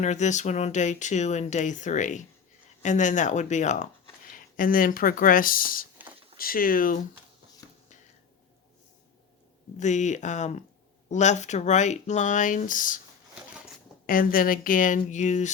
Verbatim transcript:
or this one on day two and day three. And then that would be all. And then progress to the um, left to right lines. And then again, use